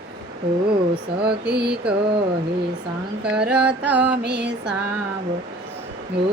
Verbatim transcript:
ઓ સખી કહે શંકર તમે સાંભળો